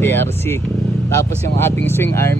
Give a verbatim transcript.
T R C. Tapos yung ating swing arm